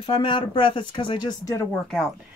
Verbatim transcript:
If I'm out of breath, it's because I just did a workout.